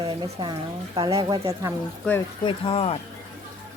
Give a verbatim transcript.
เมื่อเช้าตอนแรกว่าจะทำกล้วยกล้วยทอด